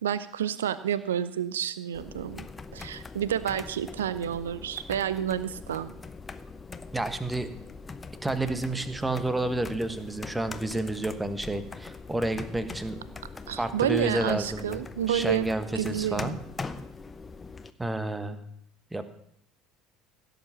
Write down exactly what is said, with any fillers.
Belki kurs tatili yaparız diye düşünüyordum. Bir de belki İtalya olur veya Yunanistan. Ya şimdi İtalya bizim için şu an zor olabilir, biliyorsun bizim şu an vizemiz yok, hani şey oraya gitmek için farklı bir Bali vize lazımdı. aşkım. Bali Schengen vizesi falan. gidilir. Ee, ya